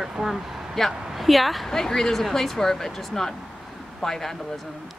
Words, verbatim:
Form. Yeah. Yeah. I agree, there's a yeah. place for it, but just not by vandalism.